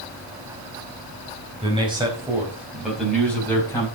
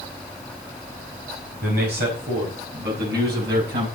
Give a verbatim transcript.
Then they set forth. But the news of their coming